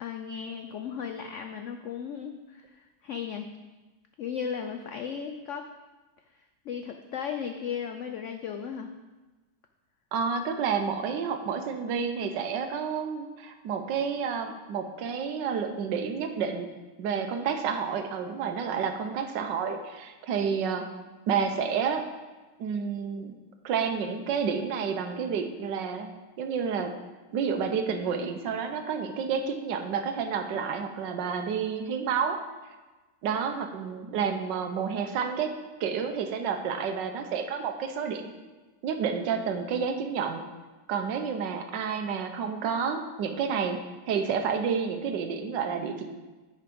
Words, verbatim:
Ờ, nghe cũng hơi lạ mà nó cũng hay nha, kiểu như là mình phải có đi thực tế này kia rồi mới được ra trường á hả? Ờ, tức là mỗi học mỗi sinh viên thì sẽ có một cái ờ, một cái ờ, lượng điểm nhất định về công tác xã hội. Ừ đúng rồi, nó gọi là công tác xã hội. Thì ờ, bà sẽ um, claim những cái điểm này bằng cái việc là giống như là ví dụ bà đi tình nguyện, sau đó nó có những cái giấy chứng nhận bà có thể nộp lại, hoặc là bà đi hiến máu đó, hoặc làm ờ, mùa hè xanh cái kiểu thì sẽ nộp lại, và nó sẽ có một cái số điểm nhất định cho từng cái giấy chứng nhận. Còn nếu như mà ai mà không có những cái này thì sẽ phải đi những cái địa điểm gọi là địa chỉ